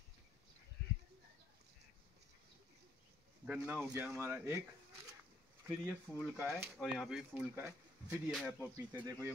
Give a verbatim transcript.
गन्ना हो गया हमारा एक, फिर ये फूल का है और यहाँ पे भी फूल का है, फिर ये है पपीते। देखो ये